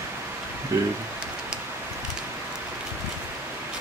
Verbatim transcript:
Wild.